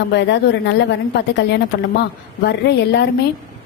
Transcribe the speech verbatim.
நம்ம ஏதாவது ஒரு நல்ல வரன் பார்த்து கல்யாணம் பண்ணுமா? வர்ற எல்லாருமே